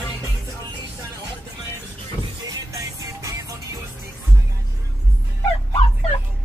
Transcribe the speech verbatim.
(no speech)